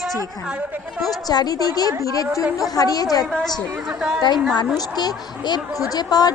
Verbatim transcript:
আসছে এখানে। চারিদিকে ভিড়ের জন্য হারিয়ে যাচ্ছে, তাই মানুষকে এর খুঁজে পাওয়ার